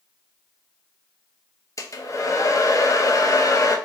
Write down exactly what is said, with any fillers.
(no speech)